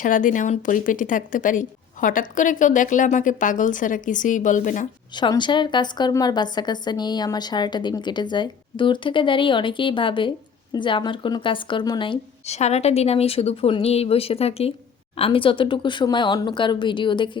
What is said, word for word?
সারাদিন এমন পরিপেটি থাকতে পারি? হঠাৎ করে কেউ দেখলে আমাকে পাগল ছাড়া কিছুই বলবে না। সংসারের কাজকর্ম আর বাচ্চা কাচ্চা নিয়েই আমার সারাটা দিন কেটে যায়। দূর থেকে দাঁড়িয়ে অনেকেই ভাবে যে আমার কোনো কাজকর্ম নাই, সারাটা দিন আমি শুধু ফোন নিয়েই বসে থাকি। আমি যতটুকু সময় অন্য কারো ভিডিও দেখে